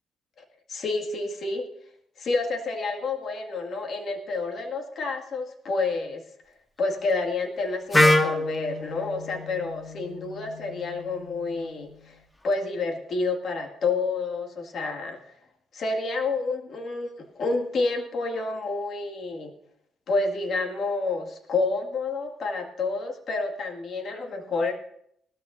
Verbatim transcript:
Sí, sí, sí. Sí, o sea, sería algo bueno, ¿no? En el peor de los casos, pues, pues quedarían temas sin resolver, ¿no? O sea, pero sin duda sería algo muy, pues, divertido para todos, o sea, sería un, un, un tiempo yo muy, pues, digamos, cómodo para todos, pero también a lo mejor